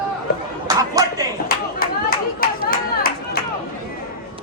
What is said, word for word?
¡A fuerte!